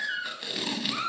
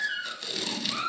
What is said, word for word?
(no speech)